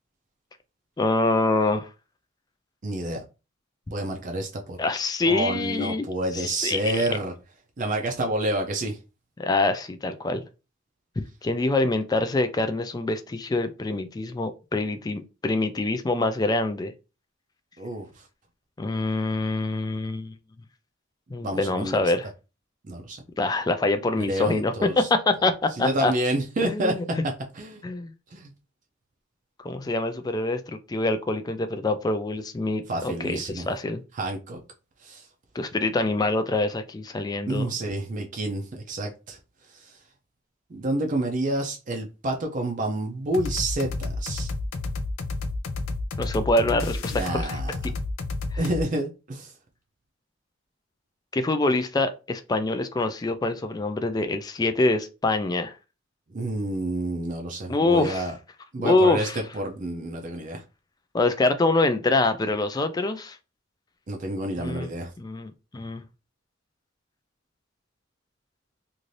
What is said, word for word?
Ah, Ni idea. Voy a marcar esta por... Oh, no así, puede sí. ser. La marca esta Boleva, que sí. Ah, sí, tal cual. ¿Quién dijo alimentarse de carne es un vestigio del primitismo, primiti- primitivismo más grande? Uf, Mm, vamos bueno, a vamos a poner ver. esta. No lo sé. Ah, la falla por Leo misógino. Tolstoy. Sí, yo también. ¿Cómo se llama el superhéroe destructivo y alcohólico interpretado por Will Smith? Ok, ese es Facilísimo. fácil. Hancock. Tu espíritu animal otra vez aquí Mm, saliendo. sí, Mikin, exacto. ¿Dónde comerías el pato con bambú y setas? No se puede dar una respuesta correcta Nah. aquí. ¿Qué futbolista español es conocido con el sobrenombre de El siete de España? Mm, no lo sé. Voy Uf, a, voy a poner uf. este por... No tengo ni idea. Lo descarto uno de entrada, pero los otros. No tengo ni la menor Mm, idea. mm, mm.